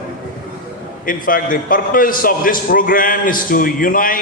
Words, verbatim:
In fact, the purpose of this program is to unite